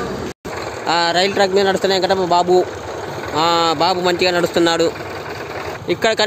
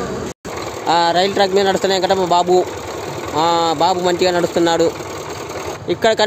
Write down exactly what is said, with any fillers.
రైలు track మీద నడుస్తున్నాయి కదా మా బాబు బాబు మంచిగా నడుస్తున్నాడు. ఇక్కడ